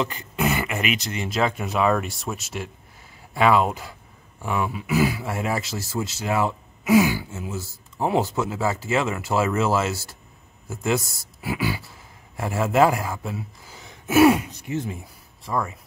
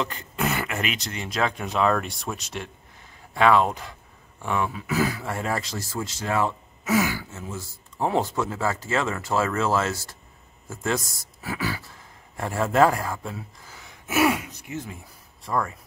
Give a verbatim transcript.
look at each of the injectors, I already switched it out. Um, I had actually switched it out and was almost putting it back together until I realized that this had had that happen. Excuse me. Sorry.